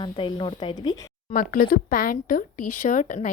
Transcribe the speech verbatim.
ಅಂತ ಇಲ್ಲಿ ನೋಡ್ತಾ ಇದ್ವಿ. ಮಕ್ಕಳದು ಪ್ಯಾಂಟ್, ಟಿ ಶರ್ಟ್,